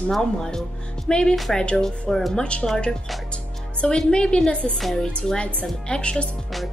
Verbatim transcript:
small model may be fragile for a much larger part, so it may be necessary to add some extra support